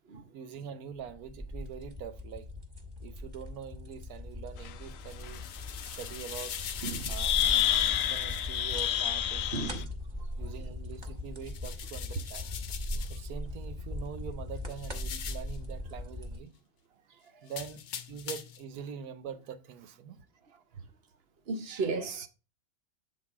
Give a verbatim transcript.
using a new language, it will be very tough. Like if you don't know English and you learn English, then you study about uh, chemistry or math or physics using English, it will be very tough to understand. The same thing if you know your mother tongue and you learn in that language only, then you get easily remember the things, you know. Yes.